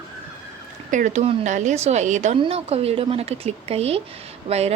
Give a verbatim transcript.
పెడుతూ ఉండాలి. సో ఏదన్నా ఒక వీడియో మనకి క్లిక్ అయ్యి వైరల్